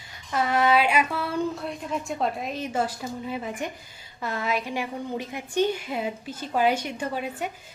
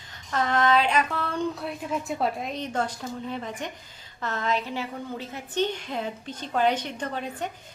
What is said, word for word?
আর এখন ঘড়িতে খাচ্ছে কটা, এই দশটা মনে হয় বাজে। এখানে এখন মুড়ি খাচ্ছি, পিসি কড়াই সিদ্ধ করেছে।